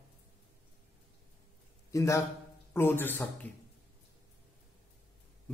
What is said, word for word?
in the closed circuit.